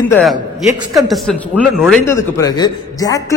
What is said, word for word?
இந்த X contestants உள்ள நுழைந்ததுக்கு பிறகு ஜாக்லின்